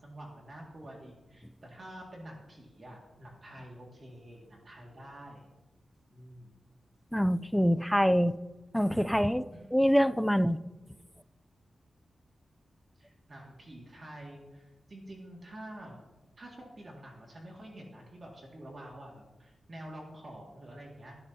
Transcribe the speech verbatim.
จังหวะมันน่ากลัวดิแต่ถ้าเป็นหนังผีอ่ะหนังไทยโอเคหนังไทยได้อืมหนังผีไทยหนังผีไทยนี่เรื่องประมาณไหนหนังผีไทยจริงๆถ้าถ้าช่วงปีหลังๆอะฉันไม่ค่อยเห็นนะที่แบบฉันดูแล้วว้าวอ่ะแบบแนวลองของหรืออะไรอย่างเงี้ย